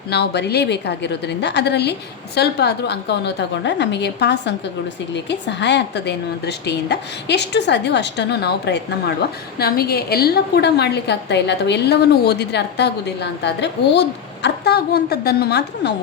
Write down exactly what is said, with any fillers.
ನಾವು ಬರೀಲೇಬೇಕಾಗಿರೋದ್ರಿಂದ ಅದರಲ್ಲಿ ಸ್ವಲ್ಪ ಆದರೂ ಅಂಕವನ್ನು ತಗೊಂಡ್ರೆ ನಮಗೆ ಪಾಸ್ ಅಂಕಗಳು ಸಿಗಲಿಕ್ಕೆ ಸಹಾಯ ಆಗ್ತದೆ ಎನ್ನುವ ದೃಷ್ಟಿಯಿಂದ ಎಷ್ಟು ಸಾಧ್ಯವೋ ಅಷ್ಟನ್ನು ನಾವು ಪ್ರಯತ್ನ ಮಾಡುವ. ನಮಗೆ ಎಲ್ಲ ಕೂಡ ಮಾಡಲಿಕ್ಕೆ ಆಗ್ತಾ ಇಲ್ಲ ಅಥವಾ ಎಲ್ಲವನ್ನು ಓದಿದರೆ ಅರ್ಥ ಆಗೋದಿಲ್ಲ ಅಂತಾದರೆ ಓದ್ ಅರ್ಥ ಆಗುವಂಥದ್ದನ್ನು ಮಾತ್ರ ನಾವು